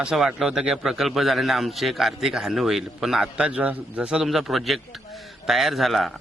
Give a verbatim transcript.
असं वाटलं होतं की प्रकल्प झाल्याने आमची एक आर्थिक हानी होईल, पण आता जसा तुमचा प्रोजेक्ट तयार झाला